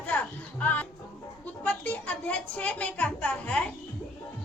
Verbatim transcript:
उत्पत्ति अध्याय छह में कहता है